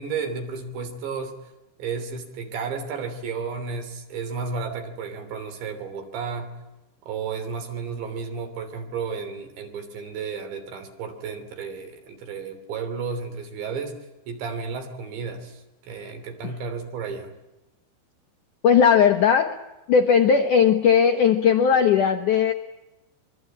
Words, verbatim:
de, de presupuestos es este, cara esta región, es, es más barata que, por ejemplo, no sé, Bogotá, o es más o menos lo mismo, por ejemplo, en, en cuestión de, de transporte entre, entre pueblos, entre ciudades, y también las comidas, ¿qué, qué tan caro es por allá? Pues la verdad, depende en qué, en qué modalidad